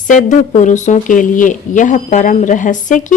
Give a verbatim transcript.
सिद्ध पुरुषों के लिए यह परम रहस्य की